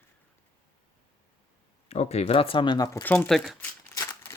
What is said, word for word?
Ok, wracamy na początek.